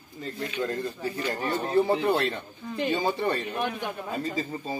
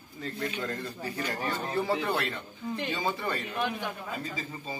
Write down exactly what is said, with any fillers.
neglect गरेको जस्तो देखिरहेको यो यो मात्र होइन यो मात्र होइन हामी देख्नु पाउँछौँ